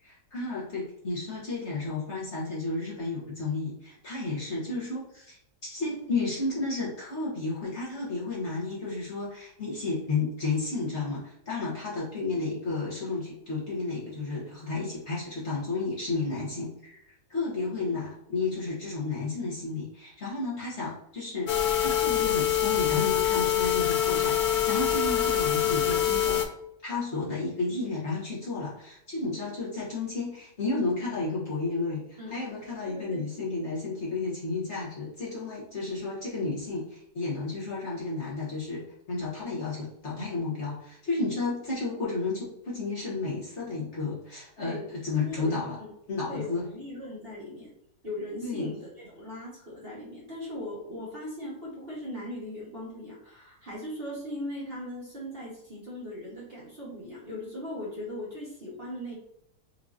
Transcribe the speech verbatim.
啊，对，你说这一点的时候，我忽然想起来，就是日本有个综艺，它也是，就是说，这些女生真的是特别会，她特别会拿捏，就是说那些人人性，你知道吗？当然了，她的对面的一个收录剧，就对面的一个就是和她一起拍摄这档综艺是名男性，特别会拿捏就是这种男性的心理。然后呢，他想就是他做的又很聪明，然后又看得出来又很透彻，然后最后呢，这个男性也就遵照他所的一个意愿，然后去做了。就你知道，就在中间，你又能看到一个博弈论，还有能看到一个女性给男性提供一些情绪价值。最终呢，就是说这个女性也能就是说让这个男的，就是按照他的要求达他一个目标。就是你知道，在这个过程中，就不仅仅是美色的一个呃对，怎么主导了，有对脑子。博弈论在里面，有人性对，的这种拉扯在里面。但是我我发现会不会是男女的眼光不一样，还是说是因为他们身在其中的人的感受不一样？有的时候我觉得我最喜欢的那